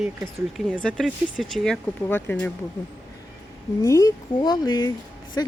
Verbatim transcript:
Кастрюльки. Ні, за три тисячі я купувати не буду. Ніколи. Це